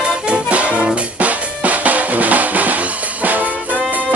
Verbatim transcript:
(no speech)